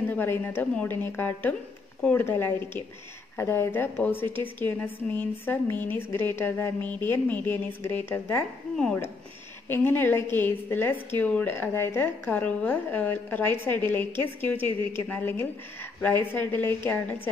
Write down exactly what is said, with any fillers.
എന്ന് പറയുന്നത് മോഡിനെക്കാട്ടും കൂടുതലായിരിക്കും. അതായത് positive skewness means mean is greater than median, median is greater than mode. ഇങ്ങനെയുള്ള കേസിൽ സ്ക്യൂഡ് അതായത് കർവ് റൈറ്റ് സൈഡിലേക്ക് സ്ക്യൂ ചെയ്തിരിക്കുന്ന അല്ലെങ്കിൽ റൈറ്റ് സൈഡിലേക്കാണ്